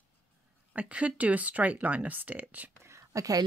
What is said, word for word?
I could do a straight line of stitch. Okay,